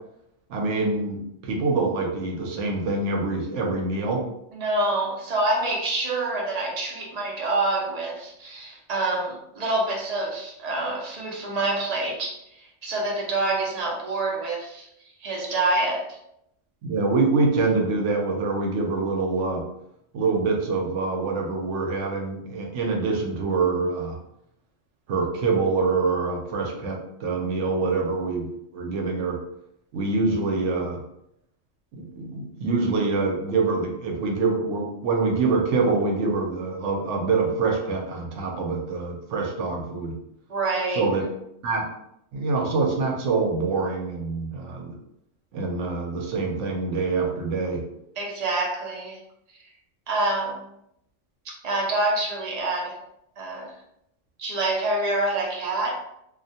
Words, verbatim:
I mean, people don't like to eat the same thing every every meal. No, so I make sure that I treat my dog with um, little bits of uh, food from my plate so that the dog is not bored with his diet. Yeah, we, we tend to do that with her. We give her little uh, little bits of uh, whatever we're having in addition to her uh, her kibble or her uh, fresh pet uh, meal, whatever we we're giving her. We usually uh, usually uh, give her the if we give when we give her kibble, we give her the a, a bit of fresh pet on top of it, the fresh dog food, right? So that not you know, so it's not so boring and uh, and uh, the same thing day after day. Exactly. Um, yeah, dogs really add uh, Do you like, have you ever had a cat?